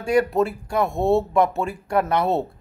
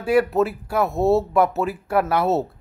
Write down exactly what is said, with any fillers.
পরীক্ষা হোক বা পরীক্ষা না হোক